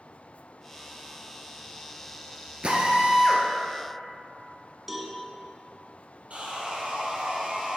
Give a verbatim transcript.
(no speech)